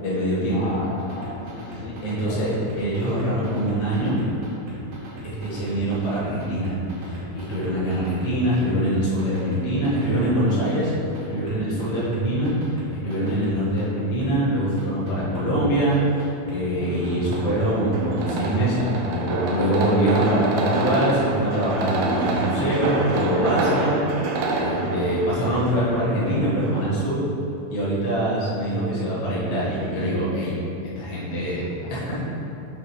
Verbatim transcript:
de medio tiempo. Entonces ellos agarraron como un año este, y se vinieron para Argentina. Estuvieron acá en Argentina, estuvieron en el sur de Argentina, estuvieron en Buenos Aires, estuvieron en el sur de Argentina, estuvieron en el norte de Argentina, luego fueron para Colombia, eh, y eso fueron como seis meses. Luego volvieron a Portugal, se fueron a trabajar en el museo, luego Asia, eh, pasaron por Argentina, pero con el sur, y ahorita se dijo que se va para Italia. Yo digo, hey, esta gente